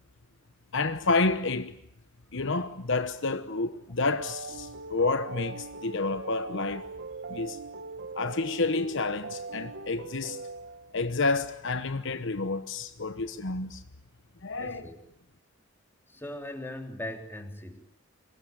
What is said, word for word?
and fight it. You know, that's the that's what makes the developer life is officially challenged and exist exist unlimited rewards. What do you say on this? Yes. So I learned back and sit.